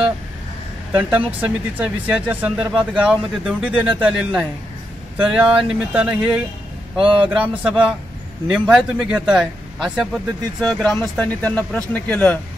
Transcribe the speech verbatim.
तंटामुक्त समितीच्या विषयाच्या संदर्भात गावामध्ये दौंडी देण्यात आलेली नाही, तर या निमित्तानं हे ग्रामसभा नेमबाय तुम्ही घेताय अशा पद्धतीचं ग्रामस्थांनी त्यांना प्रश्न केलं।